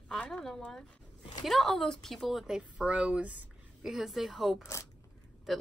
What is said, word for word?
I don't know why. You know all those people that they froze because they hope